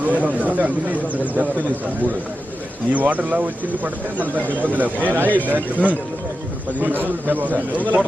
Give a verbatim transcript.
ఈ వాటర్ లా వచ్చింది పడితే మన ఇబ్బంది లేకపోతే